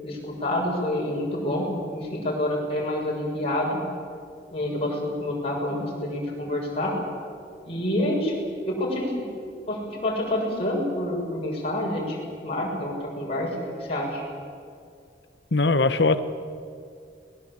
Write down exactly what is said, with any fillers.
escutado, foi muito bom. Me sinto agora até mais aliviado é, pelo assunto que eu estava antes da gente conversar. E é isso. Eu continuo, posso continuar te atualizando por, por mensagem, a gente marca outra conversa. O que você acha? Não, eu acho ótimo.